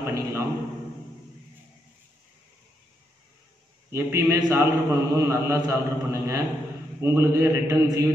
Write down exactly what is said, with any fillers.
பண்ணிக்கலாம். எப்பயுமே சால்வ் பண்ணும்போது நல்லா சால்வ் பண்ணுங்கள். உங்களுக்கு ரிட்டன் ஃபியூ